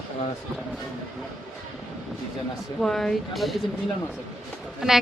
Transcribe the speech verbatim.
Colour আছে, design আছে, white, colour design মিলানো আছে।